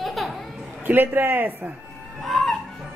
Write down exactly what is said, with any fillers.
Que letra é essa?